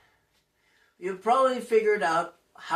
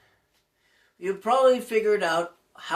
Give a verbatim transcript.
You've probably figured out